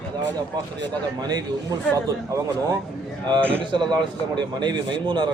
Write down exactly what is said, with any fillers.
அதாவது அப்பா ரலியல்லாஹு அன்ஹா மனைவி உம்முல் ஃபதுல் அவங்களும் நபி ஸல்லல்லாஹு அலைஹி வஸல்லம் உடைய மனைவி மைமூனா